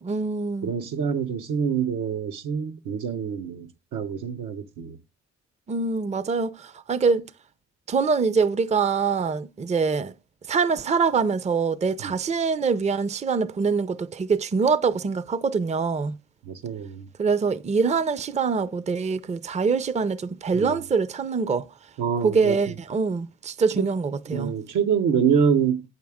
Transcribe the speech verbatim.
그런 음, 시간을 좀 쓰는 것이 굉장히 뭐 좋다고 생각이 듭니다. 음, 맞아요. 아니, 그, 저는 이제 우리가 이제 삶을 살아가면서 내 음, 자신을 위한 시간을 보내는 것도 되게 중요하다고 생각하거든요. 맞아요. 그래서 일하는 시간하고 내 그 자유 시간에 좀 음, 밸런스를 찾는 거. 어, 맞아요. 그게, 어, 진짜 최, 중요한 것 같아요. 어, 최근 몇 년